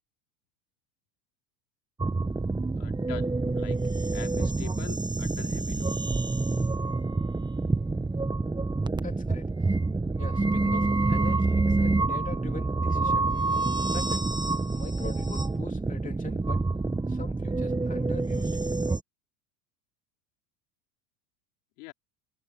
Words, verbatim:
Uh, done. Like app is stable under heavy load. That's great. Yeah, speaking of analytics and data-driven decisions, Rangan, micro reward boosts retention, but some features are underused. Yeah.